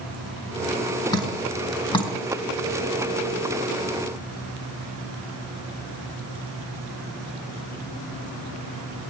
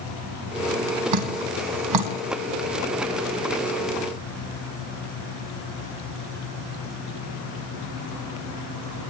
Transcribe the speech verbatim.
(no speech)